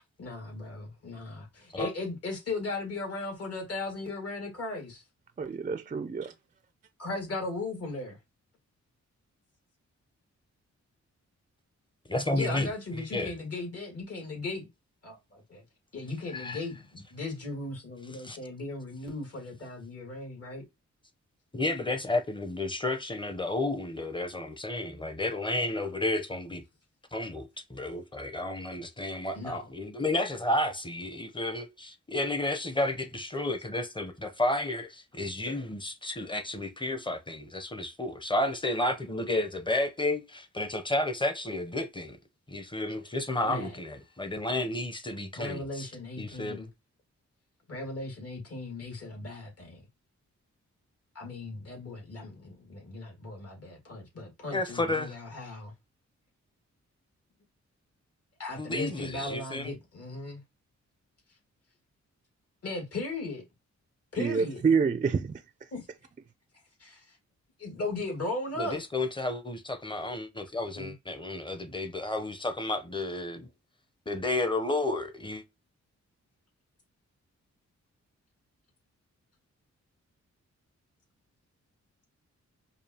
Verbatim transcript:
Nah, bro. Nah. Huh? It, it, it still got to be around for the thousand year reign of Christ. Oh, yeah, that's true, yeah. Christ got to rule from there. That's gonna yeah, be I got you, but you yeah. can't negate that. You can't negate. Oh, okay. Yeah, you can't negate this Jerusalem, you know what I'm saying, being renewed for the thousand year reign, right? Yeah, but that's after the destruction of the old one, though. That's what I'm saying. Like, that land over there is going to be humbled, bro. Like, I don't understand why. No. I mean, that's just how I see it. You feel me? Yeah, nigga, that shit got to get destroyed because that's the, the fire is used to actually purify things. That's what it's for. So I understand a lot of people look at it as a bad thing, but in totality, it's actually a good thing. You feel me? Just from how I'm looking at it. Like, the land needs to be cleansed. Revelation eighteen. You feel me? Revelation eighteen makes it a bad thing. I mean, that boy, you're not boy my bad punch, but punch yeah, for the out how after this, you mm-hmm. Man, period. Period. Yeah, period. It's gonna get blown up. But this go into how we was talking about, I don't know if y'all was in that room the other day, but how we was talking about the the day of the Lord. You